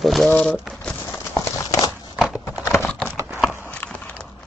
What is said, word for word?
تبارك